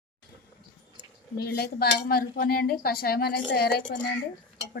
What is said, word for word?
నీళ్ళైతే బాగా మరిగిపోయినాయండి, కషాయం అనేది తయారైపోయిందండి.